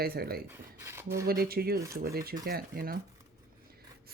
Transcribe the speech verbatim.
guys are like, well, what did you use? What did you get, you know?